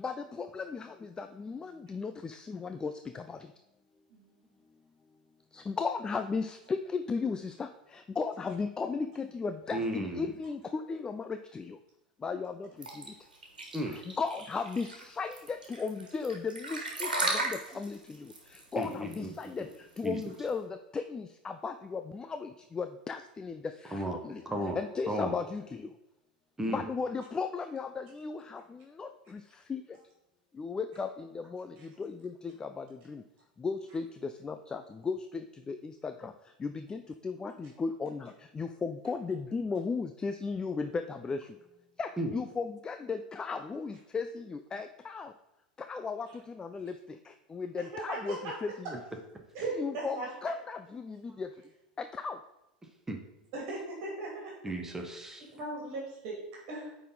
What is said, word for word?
But the problem we have is that man do not receive what God speaks about it. God has been speaking to you, sister. God has been communicating your destiny, mm. even including your marriage to you. But you have not received it. Mm. God has decided to unveil the mysteries around the family to you. God mm-hmm. has decided to Jesus. unveil the things about your marriage, your destiny, the come family, on, come on, and things about on. you to you. Mm. But what the problem you have that you have not received it. You wake up in the morning, you don't even think about the dream. Go straight to the Snapchat, go straight to the Instagram. You begin to think, what is going on now? You forgot the demon who is chasing you with better breath. Yeah, mm. you forget the cow who is chasing you. A cow. Cow are watching on a lipstick with the cow who is chasing you. You forgot that dream immediately. A cow. Jesus. Cow's lipstick.